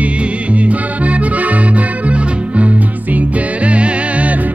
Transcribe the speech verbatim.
(no speech)